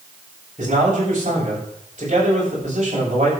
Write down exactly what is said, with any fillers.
His knowledge of your Sangha, together with the position of the white